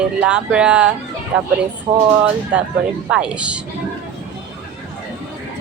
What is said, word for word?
লাবড়া, তারপরে ফল, তারপরে পায়েস।